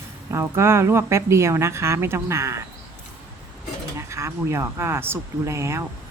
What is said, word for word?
เราก็ลวกแป๊บเดียวนะคะไม่ต้องนานนี่นะคะหมูยอก็สุกอยู่แล้ว